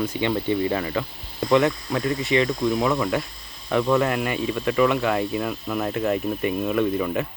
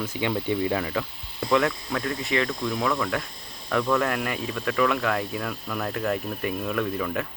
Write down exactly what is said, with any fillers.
താമസിക്കാൻ പറ്റിയ വീടാണ് കേട്ടോ. അതുപോലെ മറ്റൊരു കൃഷിയായിട്ട് കുരുമുളകുണ്ട്. അതുപോലെ തന്നെ ഇരുപത്തെട്ടോളം കായ്ക്കുന്ന നന്നായിട്ട് കായ്ക്കുന്ന തെങ്ങുകളും ഇതിലുണ്ട്.